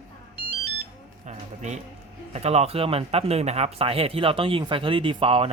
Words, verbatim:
อ่าแบบนี้แต่ก็รอเครื่องมันแป๊บนึงนะครับสาเหตุที่เราต้องยิง Factory Default